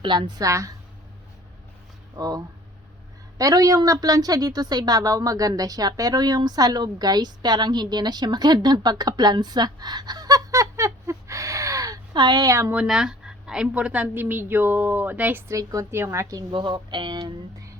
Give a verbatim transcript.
plansa. Oh. Pero yung na-plancha dito sa ibabaw, maganda siya. Pero yung sa loob, guys, parang hindi na siya magandang pagka-plansa. Ay, amo na. Importante medyo na-straight konti yung aking buhok. And